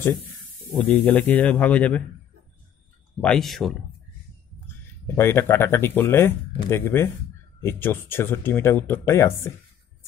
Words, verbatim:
ওদিকে গেলে কি হয়ে যাবে, ভাগ হয়ে যাবে বাইশ ষোলো। এবার এটা কাটাকাটি করলে দেখবে এই ছেষট্টি মিটার উত্তরটাই আসছে।